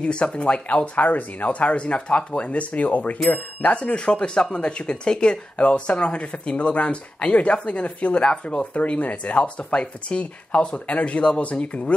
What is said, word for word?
use something like L-tyrosine. L-tyrosine I've talked about in this video over here. That's a nootropic supplement that you can take it about seven hundred fifty milligrams, and you're definitely going to feel it after about thirty minutes. It helps to fight fatigue, helps with energy levels, and you can really